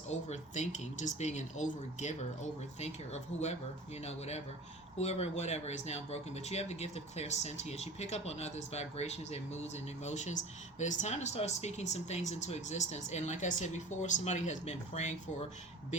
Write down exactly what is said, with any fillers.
overthinking, just being an overgiver, overthinker of whoever, you know, whatever, whoever, whatever is now broken. But you have the gift of clairsentience. You pick up on others' vibrations, their moods and emotions. But it's time to start speaking some things into existence. And like I said before, somebody has been praying for big